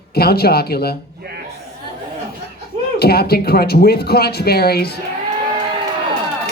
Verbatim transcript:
Count Chocula. Yes. Captain Crunch with Crunch Berries.